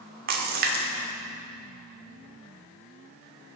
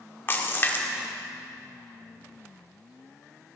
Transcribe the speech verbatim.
(no speech)